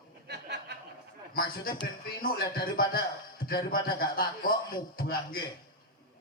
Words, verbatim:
Maksudnya ben pinu lah daripada daripada gak takok mubah nggih.